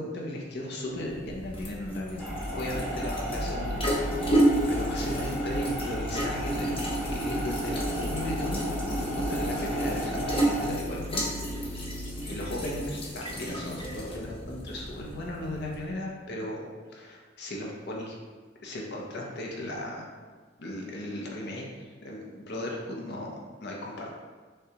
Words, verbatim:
Encuentro que les quedó súper bien la primera en realidad. Obviamente la, la segunda, pero hacer una historia improvisada y desde un método para la primera de igual. Y los openings también son súper súper buenos los de la primera, pero si los ponís, si el contraste es la, el, el remake, el Brotherhood, no, no hay comparación.